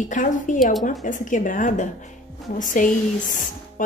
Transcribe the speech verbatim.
E caso vier alguma peça quebrada, vocês